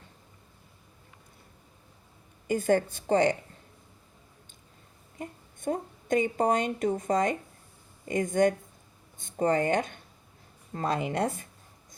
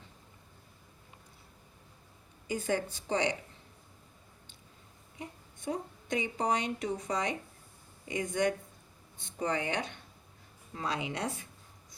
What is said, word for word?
z square. Okay, so three point two five z square minus